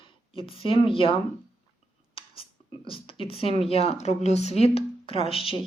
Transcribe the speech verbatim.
І цим я, і цим я роблю світ кращий.